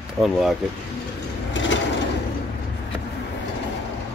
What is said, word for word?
unlock it.